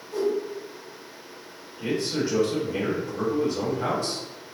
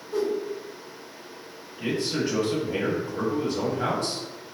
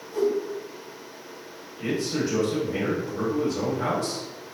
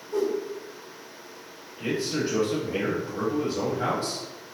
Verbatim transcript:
Did Sir Joseph Maynard burgle his own house?